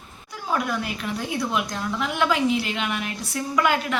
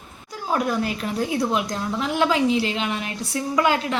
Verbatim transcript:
Model വന്നിരിക്കുന്നത് ഇതുപോലത്തെയാണ്. നല്ല ഭംഗിയിലേ കാണാനായിട്ട്, സിമ്പിളായിട്ട് ഇടാൻ